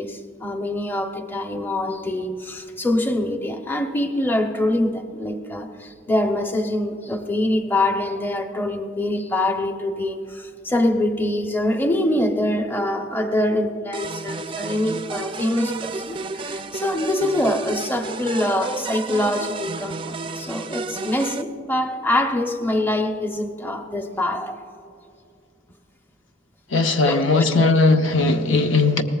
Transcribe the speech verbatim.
uh, many of the time on the social media, and people are trolling them like uh, they are messaging uh, very badly, and they are trolling very badly to the celebrities or any any other uh, other influencers or any uh, famous person. So this is a, a subtle uh, psychological component, so it's messy, but at least my life isn't uh, this bad. Yes, emotional uh, in-